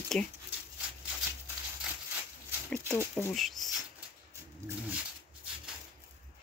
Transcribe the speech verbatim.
Это ужас.